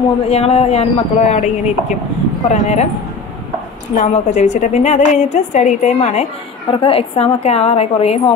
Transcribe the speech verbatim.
മൂന്ന് ഞങ്ങൾ ഞാനും മക്കളും അവിടെ ഇങ്ങനെ ഇരിക്കും കുറേ നേരം നാമൊക്കെ ജപിച്ചിട്ട്. പിന്നെ അത് കഴിഞ്ഞിട്ട് സ്റ്റഡി ടൈമാണ്. അവർക്ക് എക്സാമൊക്കെ ആവാറായി. കുറേ ഹോം